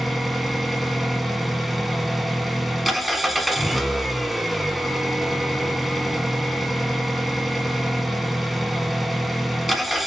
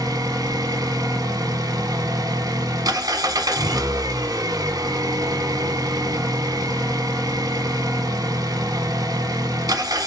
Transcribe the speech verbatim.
(no speech)